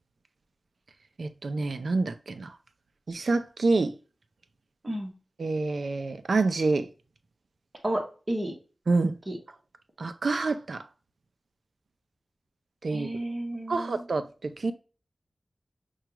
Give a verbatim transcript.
えっとね、なんだっけな。イサキ、うん。えー、アジ、お、いい。うん、いい。赤旗っていう。赤えー、旗って聞い